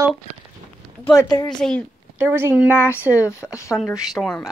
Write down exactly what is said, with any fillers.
But there's a there was a massive thunderstorm